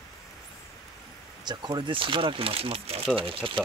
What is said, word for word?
じゃあこれでしばらく待ちますか。そうだね、ちょっと